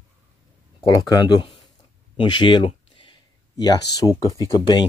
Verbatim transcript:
colocando um gelo e açúcar fica bem